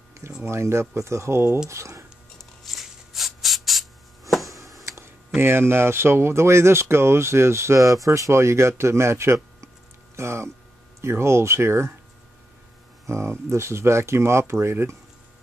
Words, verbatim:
Get it lined up with the holes. And uh, so the way this goes is, uh, first of all, you got to match up uh, your holes here. Uh, this is vacuum operated.